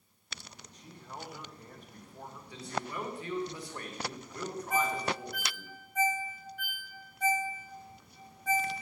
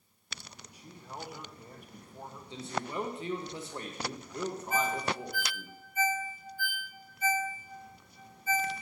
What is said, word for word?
She held her hands before her. Then she will deal with persuasion. We'll try with force.